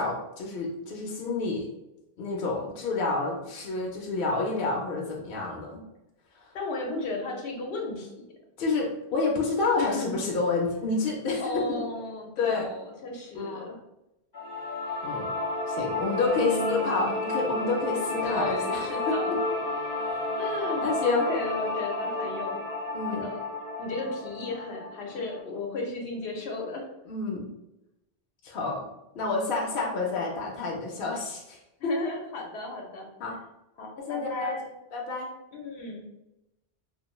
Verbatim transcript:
就是就是心理那种治疗师，就是聊一聊或者怎么样的。但我也不觉得它是一个问题，就是我也不知道它是不是个问题。你是哦，对，哦确实。嗯，嗯行，我们都可以思考，你可以，我们都可以思考一下。那行，我觉得很有，嗯，你这个提议很，还是我会虚心接受的。嗯，成，那我下下回再来打探你的消息。好的，好的，好，好，那先聊到这，拜拜。嗯。